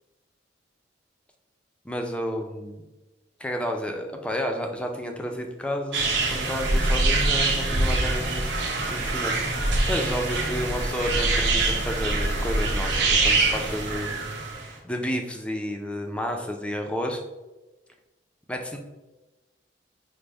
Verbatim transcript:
Mas eu. O que é que eu estava a dizer? Epá, yeah, já, já tinha trazido de casa, quando estava aqui sozinho, já não tinha mais nada de investimento. Mas óbvio que uma pessoa sempre precisa de fazer coisas novas, então se passa de, de bifes e de massas e arroz, mete-se